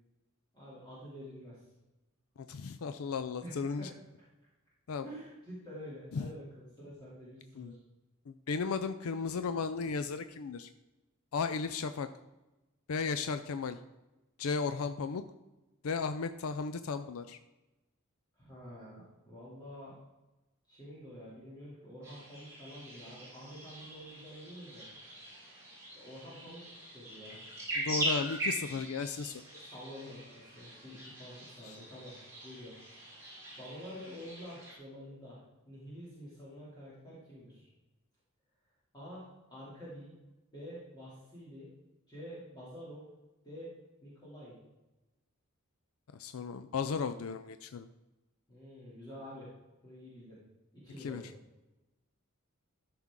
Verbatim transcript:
Abi adı verilmez. Allah Allah turuncu. Tamam. Cidden öyle. Hadi bakalım sıra sende bir sıfır. Benim adım Kırmızı romanının yazarı kimdir? A. Elif Şafak, B. Yaşar Kemal, C. Orhan Pamuk, D. Ahmet Hamdi Tanpınar. Ha, valla kimdi o ya bilmiyorum ki. Orhan Pamuk falan mı ya? Ahmet Hamdi olacağını bilmiyorum da. Orhan Pamuk dedi ya. Doğru abi iki sıfır gelsin sor. Sallayamadım. Tamam buyuruyor. Babalar ve Oğullar romanında nihilizmi savunan karakter kimdir? A. Arkadi, B. Vassili, C. Bazarov, D. Nikolai. Ya sonra Bazarov diyorum geçiyorum. Hmm, güzel abi. Bunu iyi bildin. iki bir.